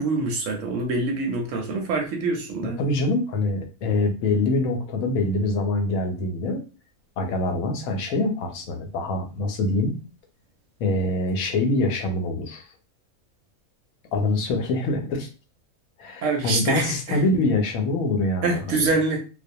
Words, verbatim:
buymuş zaten. Onu belli bir noktadan sonra fark ediyorsun da. Tabii canım hani e, belli bir noktada belli bir zaman geldiğinde agalar lan sen şey yaparsın hani daha nasıl diyeyim e, şey bir yaşamın olur. Adını söyleyemedim. Abi Hani işte daha stabil bir yaşamın olur yani. hani. düzenli.